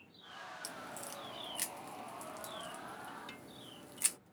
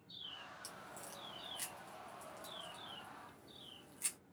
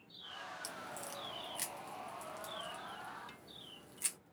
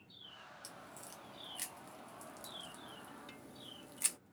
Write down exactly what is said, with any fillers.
(no speech)